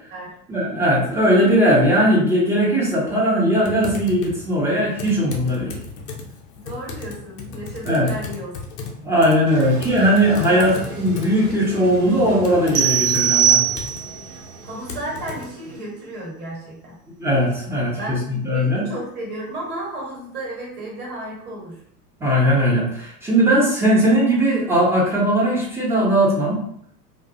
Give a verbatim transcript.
Evet, öyle bir ev. Yani gerekirse paranın yarısı gitsin oraya, hiç umurumda değil. Doğru diyorsun. Yaşadıklar evet. iyi olsun. Aynen öyle. Ki hani hayatın büyük bir çoğunluğunu orada geri geçireceğim ben. O zaten işi götürüyor gerçekten. Evet, evet ben kesinlikle öyle. Çok seviyorum ama havuzda evet evde harika olur. Aynen öyle. Şimdi ben sen, senin gibi akrabalara hiçbir şey daha dağıtmam.